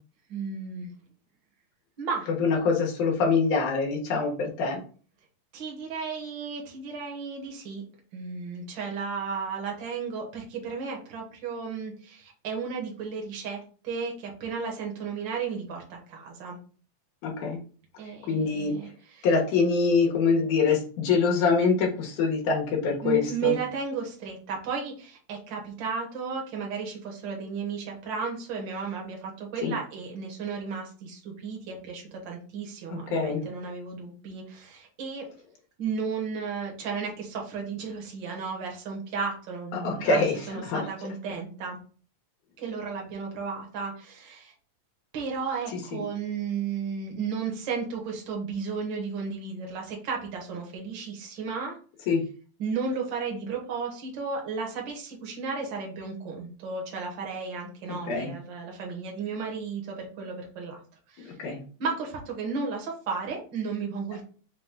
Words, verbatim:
Mhmm, mah, Proprio una cosa solo familiare, diciamo, per te? ti direi ti direi di sì. Mhmm, cioè la la tengo perché per me è proprio mhmm, è una di quelle ricette che appena la sento nominare mi riporta a casa. Okay. Quindi Ehm te la tieni, come dire, s gelosamente custodita anche per M me questo. la tengo stretta. Poi è capitato che magari ci fossero dei miei amici a pranzo e mia mamma abbia fatto Sì, quella e ne sono rimasti stupiti, è piaciuta tantissimo, ma okay. ovviamente non avevo dubbi. E non cioè non è che soffro di gelosia, no, verso un piatto, O non okay, anzi sono no, stata certo. contenta che loro l'abbiano provata. Però Sì, sì. ecco, mhmm, non sento questo bisogno di condividerla. Se capita sono felicissima, Sì, non lo farei di proposito, la sapessi cucinare sarebbe un conto, cioè la farei anche, no, okay, per la famiglia di mio marito, per quello, per quell'altro. okay. Ma col fatto che non la so fare, non mi pongo